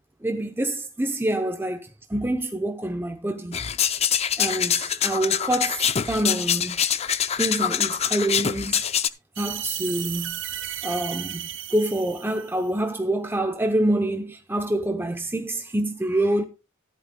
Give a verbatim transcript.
Maybe this this year I was like, I'm going to work on my body and I will cut down on things I eat, calories. I have to um go for I, I will have to work out every morning. I have to wake up by six, hit the road,